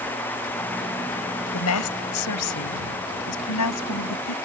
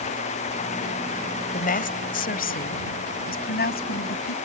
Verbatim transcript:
The masked Circe is pronounced one of the